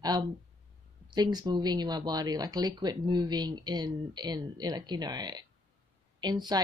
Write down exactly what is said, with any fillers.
um, things moving in my body, like liquid moving in, in, in like, you know, inside